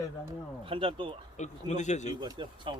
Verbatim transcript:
한 잔 또 못 드셔야지.